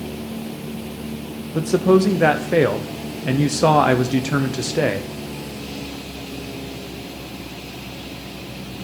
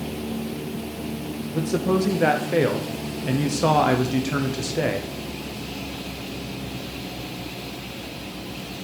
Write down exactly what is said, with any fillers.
But supposing that failed, and you saw I was determined to stay,